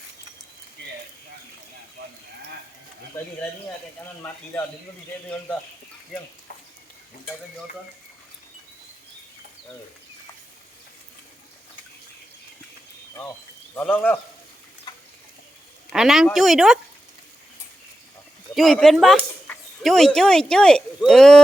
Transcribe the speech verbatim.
ไปดีอะไรนี่แต่การนั้นมัดดีแล้วดึงก็ดีเดินต่อเยี่ยมดึงไปก็โยนก่อนเออเอาเราลงแล้วอ่ะนางจุ้ยด้วยจุ้ยเป็นบ่จุ้ยจุ้ยจุ้ยเออ